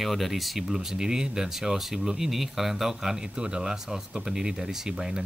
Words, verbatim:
E O dari si Bloom sendiri, dan C E O si Bloom ini kalian tahu kan itu adalah salah satu pendiri dari si Binance